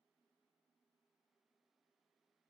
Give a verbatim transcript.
(no speech)